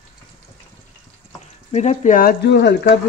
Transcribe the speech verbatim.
मेरा प्याज जो हल्का